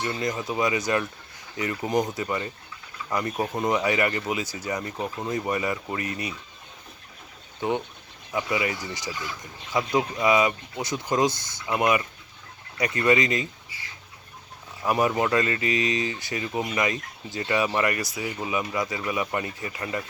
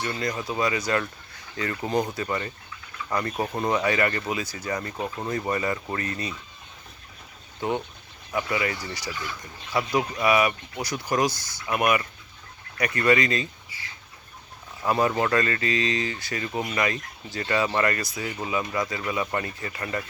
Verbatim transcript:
জন্য হয়তো বা রেজাল্ট এরকমও হতে পারে। আমি কখনো এর আগে বলেছি যে আমি কখনোই ব্রয়লার করিনি, তো আপনারা এই জিনিসটা দেখবেন। খাদ্য ওষুধ খরচ আমার একেবারেই নেই, আমার মর্টালিটি সেরকম নাই। যেটা মারা গেছে বললাম রাতের বেলা পানি খেয়ে ঠান্ডা